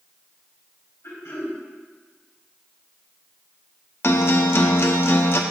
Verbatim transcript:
(no speech)